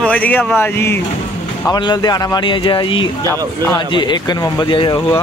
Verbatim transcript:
पहुंच गया भाजी अपने लुधियाना मानी जी हाँ जी एक नवंबर दिया हुआ